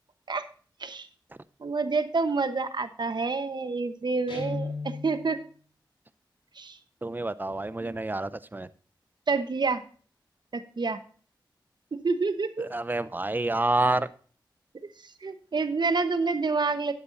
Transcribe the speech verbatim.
मुझे तो मजा आता है इसी में। तुम ही बताओ भाई, मुझे नहीं आ रहा सच में। तकिया। तकिया। अबे भाई यार। इसमें ना तुमने दिमाग